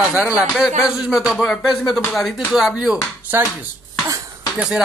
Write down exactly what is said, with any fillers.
Πασαρέλα, παίζει με τον πρωταθλητή του αυλίου, Σάκης. Και